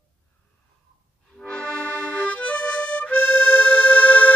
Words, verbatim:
(no speech)